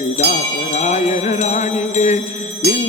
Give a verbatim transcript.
ದಾಸರಾಯರ ರಾಣಿಗೆ